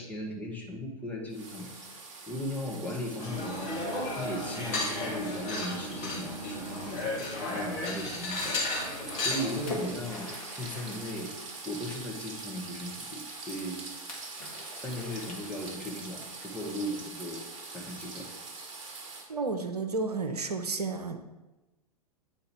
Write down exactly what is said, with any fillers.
型人里面全部铺在技术上面。如果你要往管理方面，它也希望它的一个内容是非常非常管理层面。所以为什么呢？就是因为我都是在技术上面进行努力，所以三年内总目标已经确定了，之后的路子就加上这个。那我觉得就很受限啊。